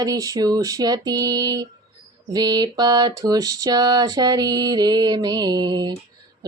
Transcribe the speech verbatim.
परिशुष्यति वेपथुश्च शरीरे मे